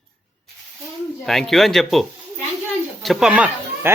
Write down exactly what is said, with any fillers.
Thank you అని చెప్పు చెప్పమ్మా.